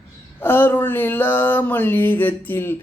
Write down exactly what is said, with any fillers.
அருள் நிலா மல்லிகத்தில்